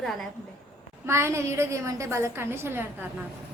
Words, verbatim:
రాలేకుంటే మా ఆయన వీడియో తీయమంటే వాళ్ళ కండిషన్లు పెడతారు నాకు.